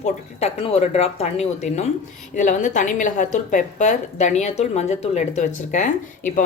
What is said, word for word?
போட்டுட்டு டக்குன்னு ஒரு ட்ராப் தண்ணி ஊற்றிடணும். இதில் வந்து தனி மிளகாத்தூள், பெப்பர், தனியாத்தூள், மஞ்சத்தூள் எடுத்து வச்சுருக்கேன். இப்போ